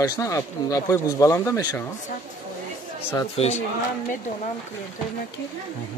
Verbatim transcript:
آشنا اپای بوز بالام دمیشه ها؟ صد فیش. من میدونم کلینتر نکی